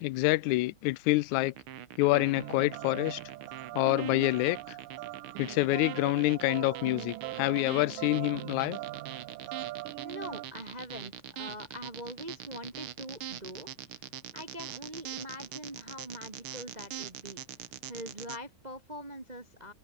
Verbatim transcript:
Exactly, it feels like you are in a quiet forest or by a lake. It's a very grounding kind of music. Have you ever seen him live? No, I haven't. Uh, I have always wanted to, though. I can only imagine how magical that would be. His live performances are